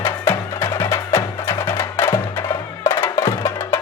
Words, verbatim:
(no speech)